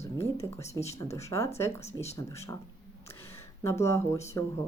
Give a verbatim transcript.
Розумієте, космічна душа – це космічна душа. На благо усього